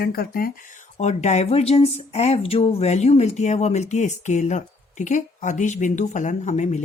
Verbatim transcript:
करते हैं, और डाइवर्जेंस एफ जो वैल्यू मिलती है वो मिलती है स्केलर, ठीक है, अदिश बिंदु फलन हमें मिले।